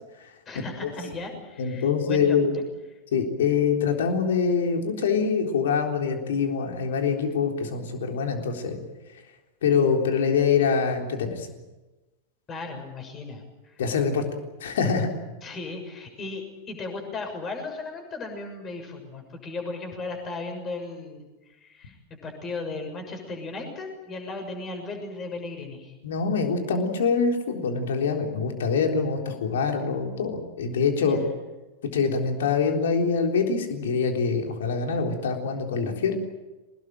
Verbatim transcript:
Entonces ¿Ya? entonces, Buen nombre. sí, eh, tratamos de, pucha, ahí jugamos, nos divertimos, hay varios equipos que son súper buenos, entonces, pero, pero la idea era entretenerse Claro, me imagino. y hacer deporte. Sí. ¿Y, y te gusta jugarlo solamente o también veis fútbol? Porque yo, por ejemplo, ahora estaba viendo el, el partido del Manchester United y al lado tenía el Betis de Pellegrini. No, me gusta mucho el fútbol, en realidad me, me gusta verlo, me gusta jugarlo, todo. Eh, De Ya. hecho, pucha, yo también estaba viendo ahí al Betis y quería que ojalá ganara, porque estaba jugando con la Fiore.